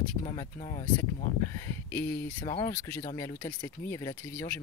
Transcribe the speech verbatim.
pratiquement maintenant sept mois. Et c'est marrant parce que j'ai dormi à l'hôtel cette nuit, il y avait la télévision, j'ai